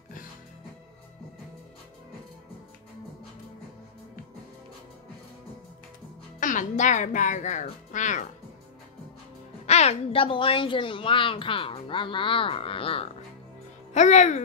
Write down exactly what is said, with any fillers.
I'm a dairy burger. I'm a double engine wild card.